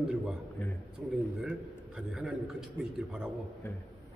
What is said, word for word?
들과 네. 성도님들 가정에 하나님의 큰 축복이 있길 바라고 네.